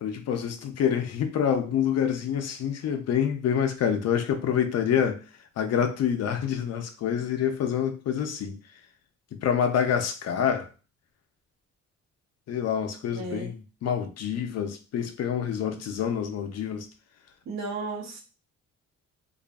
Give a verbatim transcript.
Então, tipo, às vezes tu querer ir para algum lugarzinho assim, que é bem, bem mais caro. Então, eu acho que eu aproveitaria a gratuidade das coisas e iria fazer uma coisa assim. E para Madagascar, sei lá, umas coisas É. bem Maldivas. Pensa em pegar um resortzão nas Maldivas. Nossa.